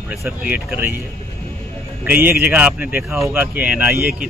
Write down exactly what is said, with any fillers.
Pressure create कर रही है। कई एक जगह आपने देखा होगा कि एन आई ए की